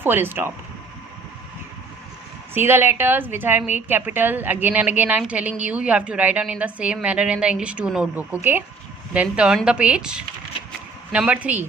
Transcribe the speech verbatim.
full stop. See the letters which I made capital. Again and again I am telling you, you have to write down in the same manner in the English two notebook. Okay, then turn the page. Number three.